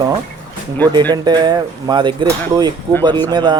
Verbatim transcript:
ఇంకోటి ఏంటంటే మా దగ్గర ఎప్పుడు ఎక్కువ బర్రెల మీద